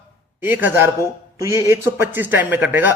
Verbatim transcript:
एक हजार को, तो ये एक सौ पच्चीस टाइम में कटेगा।